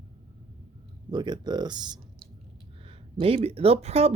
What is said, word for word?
Look at this. Maybe they'll probably